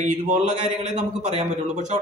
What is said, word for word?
ഇതുപോലുള്ള കാര്യങ്ങളെ നമുക്ക് പറയാൻ പറ്റുള്ളൂ. പക്ഷെ